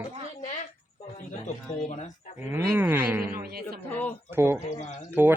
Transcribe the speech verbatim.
ก็จบโทรมานะอืมจบโทรโทรโทร